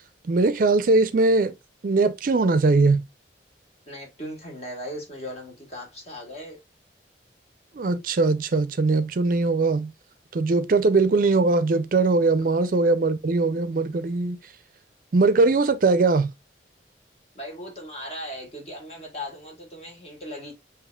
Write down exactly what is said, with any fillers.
तो मेरे ख्याल से इसमें नेपच्यून होना चाहिए। नेपट्टून ठंडा है भाई, उसमें ज्वालामुखी कहाँ से आ गए। अच्छा अच्छा अच्छा, नेपच्यून नहीं होगा। तो जुपिटर तो बिल्कुल नहीं होगा। जुपिटर हो गया, मार्स हो गया, मरकरी हो गया। मरकरी, मरकरी हो सकता है क्या? भाई वो तुम्हारा है, क्योंकि अब मैं बता दूंगा तो तुम्हें हिंट लगी